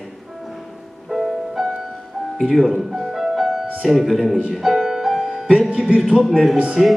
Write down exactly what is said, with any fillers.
Biliyorum seni göremeyeceğim. Belki bir top mermisi